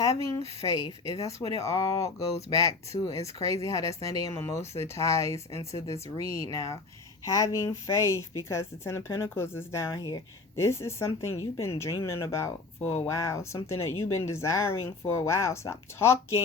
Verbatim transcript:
Having faith, if that's what it all goes back to. It's crazy how that Sunday and Mimosa ties into this read now. Having faith, because the Ten of Pentacles is down here. This is something you've been dreaming about for a while. Something that you've been desiring for a while. Stop talking.